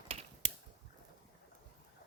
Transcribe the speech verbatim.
(no speech)